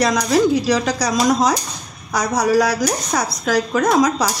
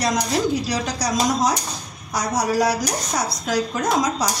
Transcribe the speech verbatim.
জানাবেন ভিডিওটা কেমন হয় আর ভালো লাগলে সাবস্ক্রাইব করে আমার পাশে